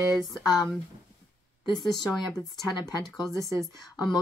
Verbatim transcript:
is um, this is showing up. It's Ten of Pentacles. This is emotional.